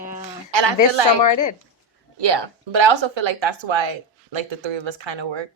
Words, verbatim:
Yeah. And I this feel like, summer I did. Yeah, but I also feel like that's why like the three of us kind of work